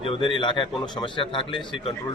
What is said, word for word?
যে ওদের এলাকায় কোনো সমস্যা থাকলে সেই কন্ট্রোল